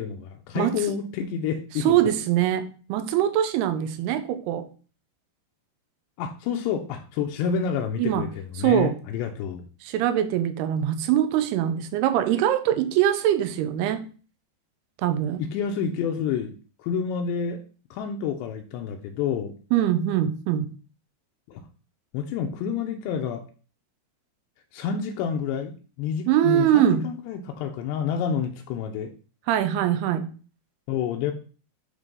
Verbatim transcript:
のが開放的で。そうですね。松本市なんですね、ここ。あ、そうそう。あ、そう、調べながら見てくれてるのそうね。ありがとう。調べてみたら松本市なんですね。だから意外と行きやすいですよね。多分。行きやすい、行きやすい。車で関東から行ったんだけど、うんうんうん。あもちろん車で行ったらさんじかんぐらい、にじ、ううん、さんじかんん。ぐらいかかるかな、長野に着くまで。はいはいはい。そうで、